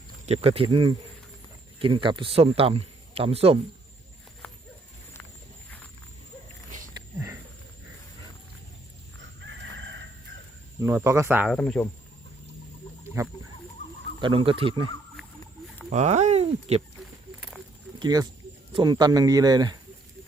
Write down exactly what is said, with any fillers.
เก็บกระถินกินกับส้มตำตำส้มหน่วยปกษาแล้วท่านผู้ชมครับกระดงกระถินนะว้ายเก็บกินกับส้มตำอย่างดีเลยนะ